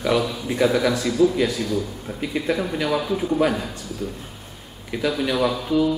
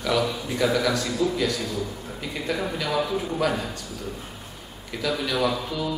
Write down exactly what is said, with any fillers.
Kalau dikatakan sibuk, ya sibuk. Tapi kita kan punya waktu cukup banyak sebetulnya. Kita punya waktu